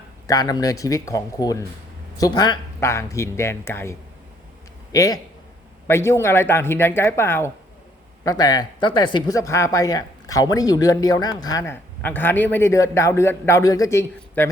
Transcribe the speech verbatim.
การดำเนินชีวิตของคุณสุภะต่างถิ่นแดนไกลเอ๊ะไปยุ่งอะไรต่างถิ่นแดนไกลเปล่าตั้งแต่ตั้งแต่สิบพฤษภาไปเนี่ยเขาไม่ได้อยู่เดือนเดียวนะอังคารอ่ะอังคารนี้ไม่ได้เดือนดาวเดือนดาวเดือนก็จริงแต่